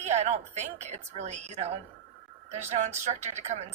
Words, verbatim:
I don't think it's really, you know, there's no instructor to come and